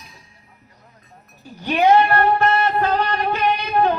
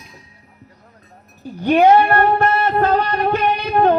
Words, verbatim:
ಏನಂತ ಸವಾಲು ಕೇಳಿದ್ದು